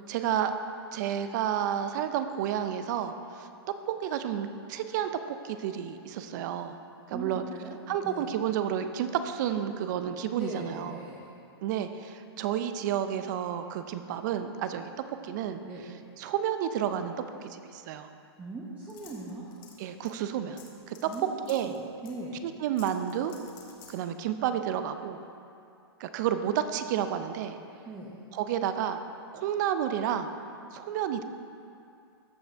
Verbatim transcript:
제가 제가 살던 고향에서 떡볶이가 좀 특이한 떡볶이들이 있었어요. 그러니까 물론 음. 한국은 기본적으로 김떡순 그거는 기본이잖아요. 네. 근데 저희 지역에서 그 김밥은 아 저기 떡볶이는 네. 소면이 들어가는 떡볶이 집이 있어요. 음? 소면이요? 예 국수 소면. 그 떡볶이에 아 네. 튀김 만두 그다음에 김밥이 들어가고 그러니까 그거를 모닥치기라고 하는데 네. 거기에다가 콩나물이랑 소면이